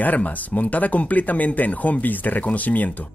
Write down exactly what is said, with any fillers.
armas montada completamente en Humvees de reconocimiento.